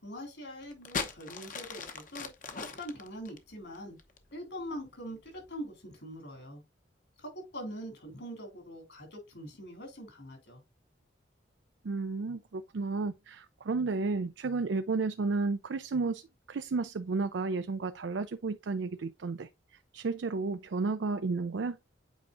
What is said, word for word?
동아시아의 뭐 젊은 세대에서도 뚜렷한 경향이 있지만 일본만큼 뚜렷한 곳은 드물어요. 서구권은 전통적으로 가족 중심이 훨씬 강하죠. 음, 그렇구나. 그런데 최근 일본에서는 크리스마스, 크리스마스 문화가 예전과 달라지고 있다는 얘기도 있던데, 실제로 변화가 있는 거야?